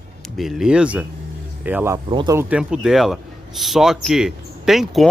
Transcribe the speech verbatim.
Beleza? Ela apronta no tempo dela. Só que tem como